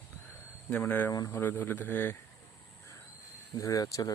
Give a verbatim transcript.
যেমন এমন হলুদ হলুদ হয়ে ঝরে যাচ্ছিল।